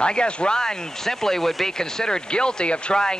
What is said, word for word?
I guess Ron simply would be considered guilty of trying